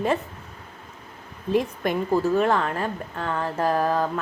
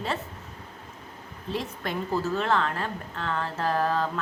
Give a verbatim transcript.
less less പെൺകൊതുകുകളാണ്